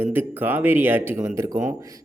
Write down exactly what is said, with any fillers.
வந்து காவேரி ஆற்றுக்கு வந்திருக்கோம்.